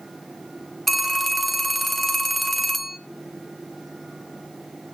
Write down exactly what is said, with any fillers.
(no speech)